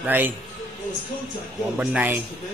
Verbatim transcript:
Đây, còn bên này